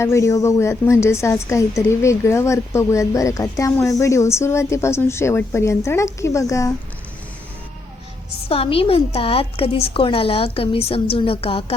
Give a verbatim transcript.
Video बघूयात, म्हणजेच आज काहीतरी वेगळं वर्क बघूयात बरं का। त्यामुळे व्हिडिओ सुरुवातीपासून शेवटपर्यंत नक्की बघा। स्वामी म्हणतात, कधीच कोणाला कमी समजू नका।